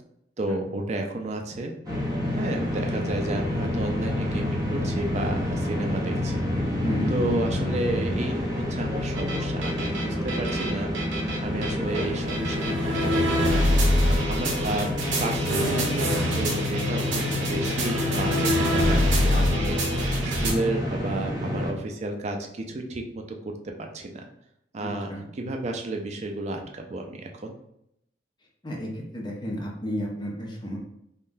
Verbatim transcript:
তো ওটা এখনো আছে। হ্যাঁ? দেখা যায় যে আমি হয়তো অনলাইনে গেমিং করছি বা সিনেমা দেখছি। তো আসলে এই হচ্ছে আমার সমস্যা। আমি বুঝতে পারছি না আমি আসলে এই সমস্যাটা কিভাবে আমার আ পার্সোনালি যেটা বেশি আমি স্কুলের বা আমার অফিসিয়াল কাজ কিছুই ঠিকমতো করতে পারছি না। আ আচ্ছা। কিভাবে আসলে বিষয়গুলো আটকাবো আমি এখন? হ্যাঁ, এক্ষেত্রে দেখেন আপনি আপনার যে সম